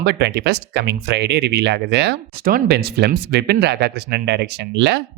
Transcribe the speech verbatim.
November twenty first coming Friday reveal ஆகுது. Stone bench films Vipin Radhakrishnan டைரக்ஷன்ல